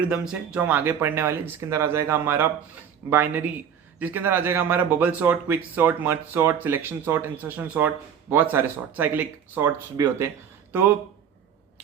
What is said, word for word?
Rhythm से जो हम आगे पढ़ने वाले, जिसके अंदर आ जाएगा हमारा बाइनरी, जिसके अंदर आ जाएगा हमारा bubble sort, quick sort, merge sort, selection sort, insertion sort, बहुत सारे सॉर्ट, साइक्लिक सॉर्ट्स भी होते हैं। तो